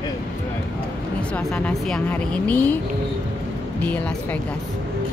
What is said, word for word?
Ini suasana siang hari ini di Las Vegas.